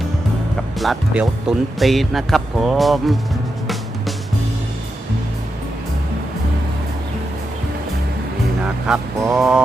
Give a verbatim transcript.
กับร้านเตี๋ยวตุ๋นตีนนะครับผมนี่นะครับผม